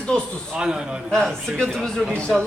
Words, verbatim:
dostuz. Aynen aynen. Ha, sıkıntımız yok inşallah.